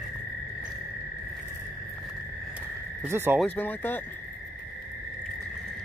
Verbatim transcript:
Has this always been like that?